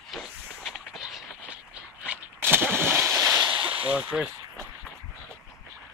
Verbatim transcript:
Oh, Chris.